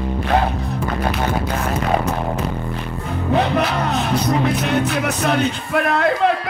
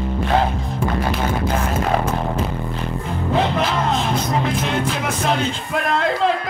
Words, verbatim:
Opa! Desculpa, gente, ela sabe. Para aí, vai,